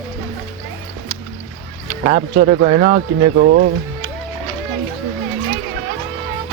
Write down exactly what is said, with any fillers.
आप चोरेको होइन किनेको हो।